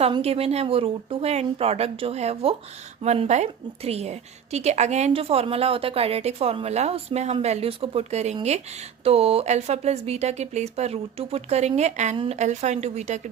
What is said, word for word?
सम given है वो root two है एंड प्रोडक्ट जो है वो वन बाय थ्री है, ठीक है। अगेन जो फॉर्मूला होता है क्वाड्रेटिक फार्मूला, उसमें हम वैल्यूज़ को पुट करेंगे, तो अल्फ़ा प्लस बीटा के प्लेस पर रूट टू पुट करेंगे एंड अल्फ़ा इंटू बीटा के